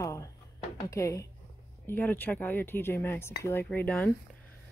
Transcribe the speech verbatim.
Oh, okay. You gotta check out your T J Maxx if you like Rae Dunn.